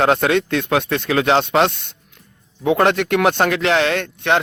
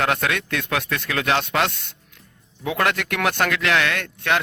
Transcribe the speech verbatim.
सरासरी तीस पस्तीस किलोच्या आसपास. बोकडाची किंमत सांगितली आहे चार